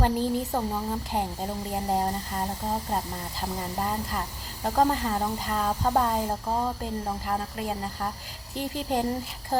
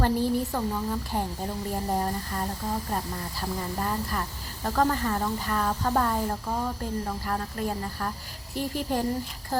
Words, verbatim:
วันนี้นี้ส่งน้องน้ำแข็งไปโรงเรียนแล้วนะคะแล้วก็กลับมาทำงานบ้านค่ะแล้วก็มาหารองเท้าผ้าใบแล้วก็เป็นรองเท้านักเรียนนะคะที่พี่เพ้นเค